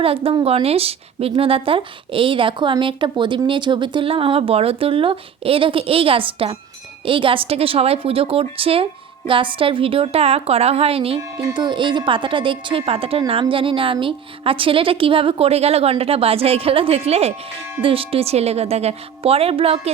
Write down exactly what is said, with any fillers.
একদম গণেশ বিঘ্নদাতার। এই দেখো আমি একটা প্রদীপ নিয়ে ছবি তুললাম, আমার বড় তুললো। এই দেখো এই গাছটা, এই গাছটাকে সবাই পুজো করছে। গাছটার ভিডিওটা করা হয়নি, কিন্তু এই যে পাতাটা দেখছো, এই পাতাটার নাম জানি না আমি। আর ছেলেটা কিভাবে করে গেল, ঘন্টাটা বাজায় গেল দেখলে, দুষ্টু ছেলে কোথাকার। পরের ব্লগে